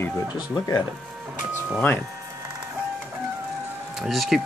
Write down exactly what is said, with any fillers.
But just look at it. It's flying. I just keep